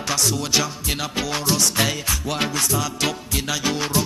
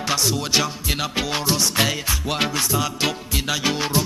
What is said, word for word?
A soldier in a porous, hey. While we start up in a Europe.